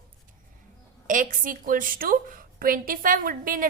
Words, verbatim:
x equals to twenty-five would be in the